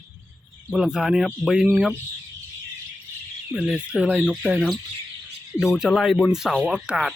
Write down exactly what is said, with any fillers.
บนหลังคานี่ครับบินครับเป็นเลเซอร์ไล่นกได้นะครับดูจะไล่บนเสาอากาศ